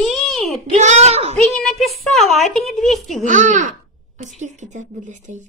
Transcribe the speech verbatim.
Ні, ти, да. не, ти не написала, а це не двісті гривень. А, а скільки це буде стоїти?